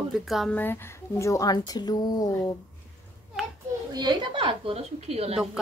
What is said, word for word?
में जो आनी दोकान